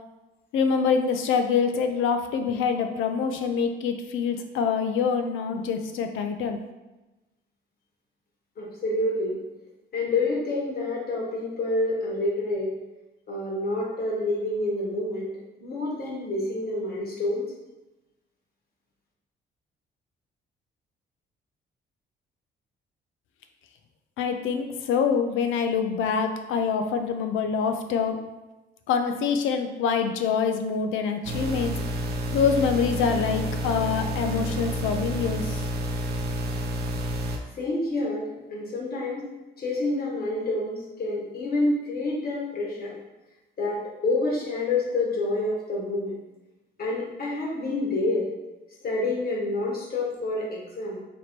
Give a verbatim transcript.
Remembering the struggles and laughter behind a promotion make it feels a year, not just a title. Absolutely. And do you think that uh, people uh, regret uh, not uh, living in the moment more than missing the milestones? I think so. When I look back, I often remember laughter, conversation, and quiet joys more than achievements. Those memories are like uh, emotional souvenirs. Same here, and sometimes chasing the milestones can even create the pressure that overshadows the joy of the moment. And I have been there, studying a non-stop for an exam,